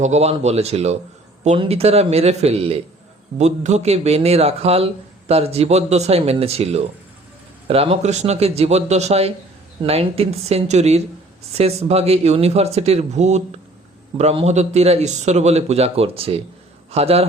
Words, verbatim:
ভগবান বলেছিল, পণ্ডিতেরা মেরে ফেললে, বুদ্ধকে বেনে রাখাল তার জীবদ্দশায় মেনেছিল। রামকৃষ্ণকে জীবদ্দশায় নাইনটিন্থ সেঞ্চুরির শেষ ভাগে ইউনিভার্সিটির ভূত ব্রহ্মদত্তীরা ঈশ্বর বলে পূজা করছে। হাজার